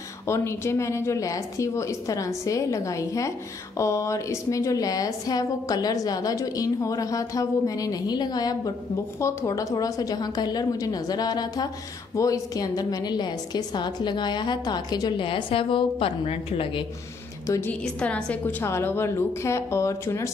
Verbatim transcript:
और नीचे मैंने जो लेस थी वो इस तरह से लगाई है। और इसमें जो लेस है वो कलर ज़्यादा जो इन हो रहा था वो मैंने नहीं लगाया, बट बहुत थोड़ा थोड़ा सा जहाँ कलर मुझे नज़र आ रहा था वो इसके अंदर मैंने लेस के साथ लगाया है, ताकि जो लेस है वो परमानेंट लगे। तो जी इस तरह से कुछ ऑल ओवर लुक है। और चुनर